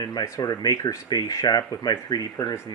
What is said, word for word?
in my sort of makerspace shop with my three D printers and